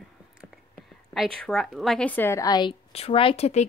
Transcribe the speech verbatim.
I try, like I said, I try to think